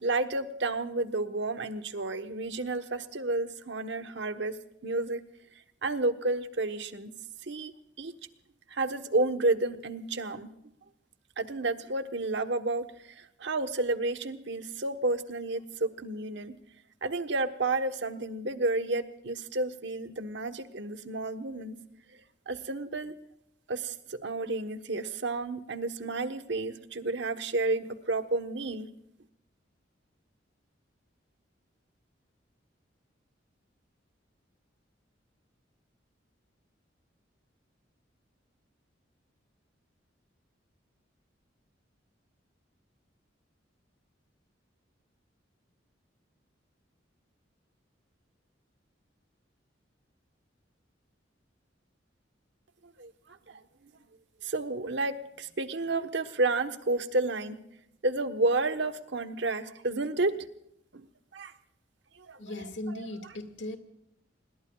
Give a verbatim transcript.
light up town with the warmth and joy. Regional festivals honor harvest, music, and local traditions. See, each has its own rhythm and charm. I think that's what we love about how celebration feels so personal yet so communal. I think you're part of something bigger, yet you still feel the magic in the small moments. A simple, a, s- uh, what you can say, a song and a smiley face which you could have sharing a proper meal. So, like speaking of the France coastal line, there's a world of contrast, isn't it? Yes, indeed, it is.